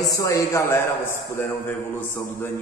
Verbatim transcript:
É isso aí, galera. Vocês puderam ver a evolução do Danilo.